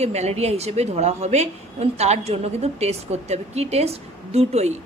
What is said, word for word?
Malaria হিসেবে ধরা হবে এবং তার জন্য কিন্তু টেস্ট করতে হবে। কি টেস্ট? দুটোই।